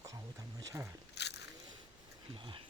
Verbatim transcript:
เขาธรรมชาติมา